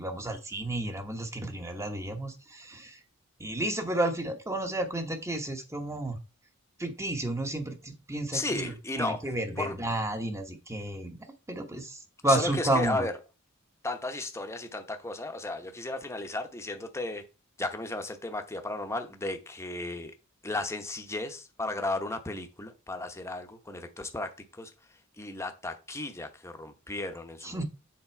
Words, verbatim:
íbamos al cine y éramos los que primero la veíamos. Y listo, pero al final uno se da cuenta que eso es como ficticio, uno siempre piensa sí, que tiene no, que ver por... verdad y no sé qué, pero pues lo asusta que es que, a ver, tantas historias y tanta cosa, o sea, yo quisiera finalizar diciéndote, ya que mencionaste el tema de actividad paranormal, de que la sencillez para grabar una película, para hacer algo con efectos prácticos y la taquilla que rompieron en su